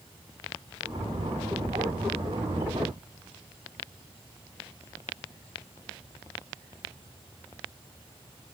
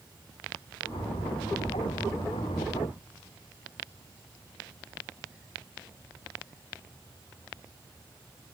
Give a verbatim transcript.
(no speech)